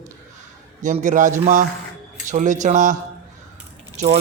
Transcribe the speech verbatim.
જેમ કે રાજમા, છોલે ચણા, ચોળ